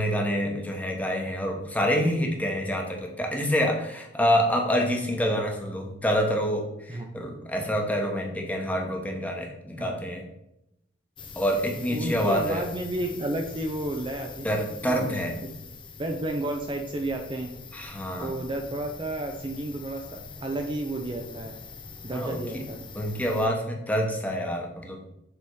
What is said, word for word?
गाने जो है गाए हैं और सारे ही हिट गए हैं जहाँ तक लगता है। जैसे अ, आप अरिजीत सिंह का गाना सुन लो, ज़्यादातर वो हाँ। र ऐसा होता है रोमांटिक एंड हार्ट ब्रोकन गाने गाते हैं और इतनी अच्छी उनकी आवाज़ है। आवाज़ में भी एक अलग सी वो लय आती है। दर दर्द है। वेस्ट बंगाल साइड से भी आते हैं, तो हाँ। उधर थोड़ा-सा सिंगिंग को थोड़ा-सा अलग ही वो दिया जाता है, हाँ, दर्द दिया उनकी जाता है। उनकी आवाज़ में दर्द सा है यार, मतलब